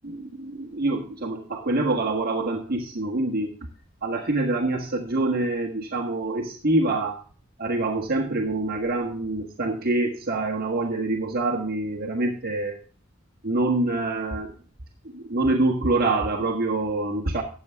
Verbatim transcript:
io diciamo, a quell'epoca lavoravo tantissimo, quindi alla fine della mia stagione diciamo estiva arrivavo sempre con una gran stanchezza e una voglia di riposarmi veramente non, eh, non edulcorata, proprio non c'ha